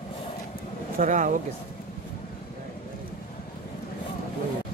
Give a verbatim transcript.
Sir okay sir.